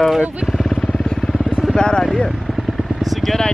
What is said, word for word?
So it, this is a bad idea. It's a good idea.